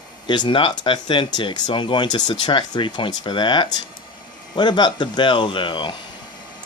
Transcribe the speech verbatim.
is not authentic, so I'm going to subtract three points for that. What about the bell, though?